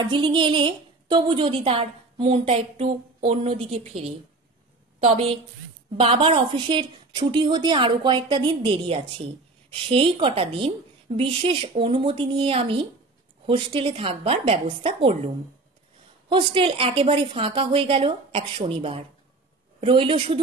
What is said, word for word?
দার্জিলিং এ এলে তবু যদি তার মনটা একটু অন্যদিকে ফেরে। তবে বাবার অফিসের ছুটি হতে আরো কয়েকটা দিন দেরি আছে। সেই কটা দিন বিশেষ অনুমতি নিয়ে আমি হোস্টেলে থাকবার ব্যবস্থা করলুম। হোস্টেল একেবারে ফাঁকা হয়ে গেল এক শনিবার। রইল শুধু